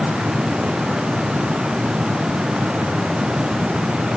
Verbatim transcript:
(no speech)